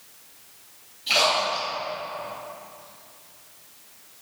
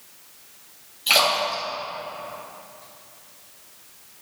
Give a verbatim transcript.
(no speech)